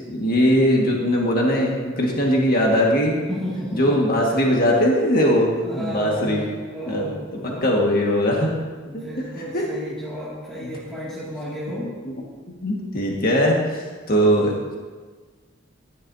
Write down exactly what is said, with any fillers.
ये जो तुमने बोला ना, कृष्णा जी की याद आ गई, जो बांसुरी बजाते थे वो, बांसुरी। हाँ, हाँ, तो पक्का वो ही होगा। बिल्कुल सही जवाब भाई, एक पॉइंट से तुम आगे हो। ठीक है। तो